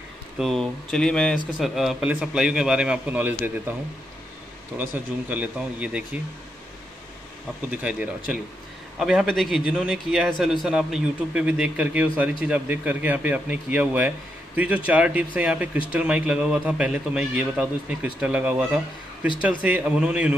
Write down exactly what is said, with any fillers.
तो चलिए मैं इसके सर, पहले सप्लाइयों के बारे में आपको नॉलेज दे देता हूँ। थोड़ा सा जूम कर लेता हूँ, ये देखिए आपको दिखाई दे रहा हो। चलिए अब यहाँ पे देखिए जिन्होंने किया है सोल्यूशन, आपने यूट्यूब पे भी देख करके वो सारी चीज़ आप देख करके यहाँ पे आपने किया हुआ है। तो ये जो चार टिप्स है, यहाँ पे क्रिस्टल माइक लगा हुआ था, पहले तो मैं ये बता दूँ इसमें क्रिस्टल लगा हुआ था। क्रिस्टल से अब उन्होंने